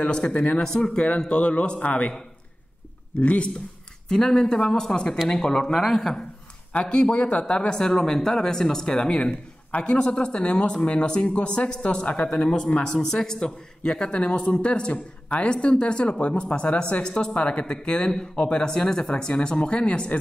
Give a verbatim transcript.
de los que tenían azul, que eran todos los A B. Listo. Finalmente vamos con los que tienen color naranja. Aquí voy a tratar de hacerlo mental a ver si nos queda. Miren, aquí nosotros tenemos menos cinco sextos, acá tenemos más un sexto y acá tenemos un tercio. A este un tercio lo podemos pasar a sextos para que te queden operaciones de fracciones homogéneas.